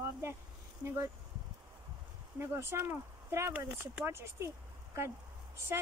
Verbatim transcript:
ovde, nego, nego samo treba da se počisti kad